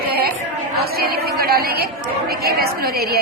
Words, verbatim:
है और steering finger डालेंगे, देखिए वेस्कुलर एरिया